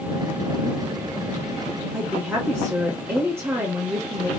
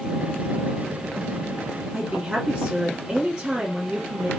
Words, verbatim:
I'd be happy, sir, at any time when you permit